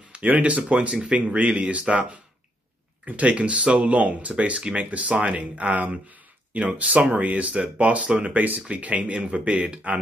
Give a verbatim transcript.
The only disappointing thing really is that it's taken so long to basically make the signing. Um, you know, summary is that Barcelona basically came in with a bid and